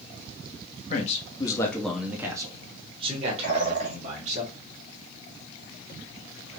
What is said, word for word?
Prince, who was left alone in the castle, soon got tired of being by himself.